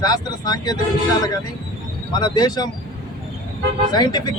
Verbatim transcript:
శాస్త్ర సాంకేతిక విషయాలు కానీ మన దేశం సైంటిఫిక్